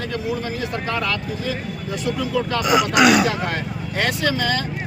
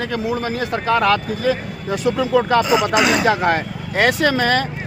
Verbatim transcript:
के मूड में नहीं है, सरकार हाथ कीजिए। सुप्रीम कोर्ट का आपको बता दें क्या कहा है। ऐसे में